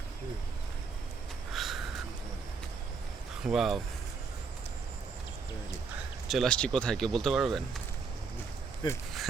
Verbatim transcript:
Wow, চলে আসছি কোথায় কেউ বলতে পারবেন?